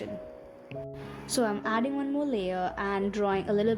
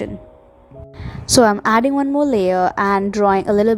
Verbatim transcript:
So I'm adding one more layer and drawing a little